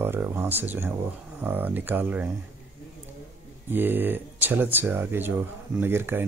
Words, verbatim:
और वहाँ से जो है वो निकाल रहे हैं। ये छलद से आगे जो नगर का